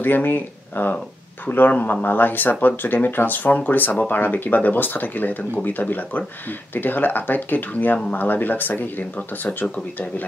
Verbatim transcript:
যদি আমি ফুলৰ মালা হিচাপত যদি আমি ট্ৰান্সফৰ্ম কৰি চাব পাৰাবে কিবা ব্যৱস্থা থাকিলে হেতেন কবিতা বিলাকৰ তেতিয়া হলে আটাইতকৈ ধুনীয়া মালা বিলাক চাগে হীৰেন ভট্টাচাৰ্যৰ কবিতা বিলাক